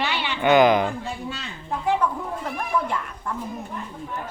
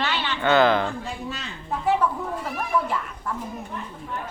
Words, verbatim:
ได้นะเออต้องแก้บอกฮู้กันยังบ่อยากตำฮู้กันอีก